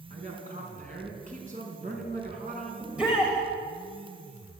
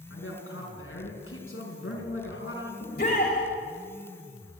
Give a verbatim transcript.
I got caught there and it keeps on burning like a hot iron.